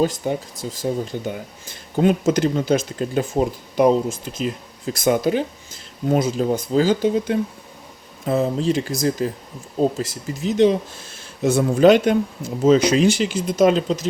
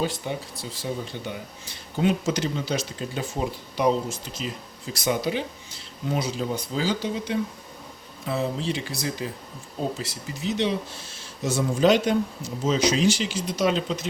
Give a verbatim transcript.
Ось так це все виглядає. Кому потрібно теж таке для Ford Taurus такі фіксатори, можу для вас виготовити. Мої реквізити в описі під відео. Замовляйте, або якщо інші якісь деталі потрібні,